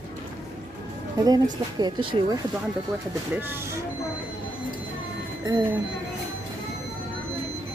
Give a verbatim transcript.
هذا نفس الحكايه، تشري واحد وعندك واحد بلاش. آه